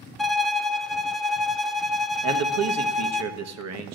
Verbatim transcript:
And the pleasing feature of this arrangement